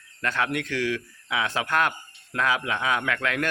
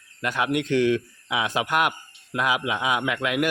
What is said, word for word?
นะครับนี่คืออ่าสภาพนะครับหลังอ่าแม็กไลเนอร์